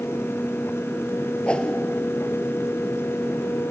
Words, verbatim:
(no speech)